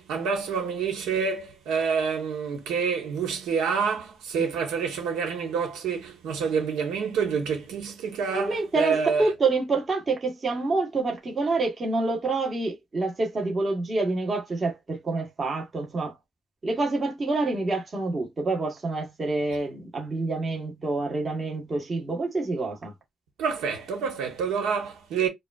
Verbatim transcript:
al massimo mi dice ehm, che gusti ha, se preferisce magari negozi, non so, di abbigliamento, di A oggettistica. me interessa eh, tutto, l'importante è che sia molto particolare e che non lo trovi la stessa tipologia di negozio, cioè per come è fatto, insomma, le cose particolari mi piacciono tutte, poi possono essere abbigliamento, arredamento, cibo, qualsiasi cosa. Perfetto, perfetto. Allora le